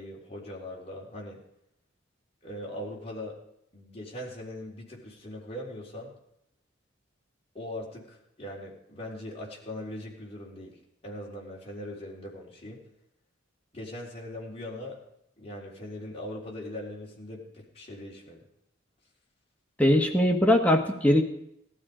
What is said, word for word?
hocalarda hani e, Avrupa'da geçen senenin bir tık üstüne koyamıyorsan o artık yani bence açıklanabilecek bir durum değil. En azından ben Fener özelinde konuşayım. Geçen seneden bu yana yani Fener'in Avrupa'da ilerlemesinde pek bir şey değişmedi. Değişmeyi bırak artık geri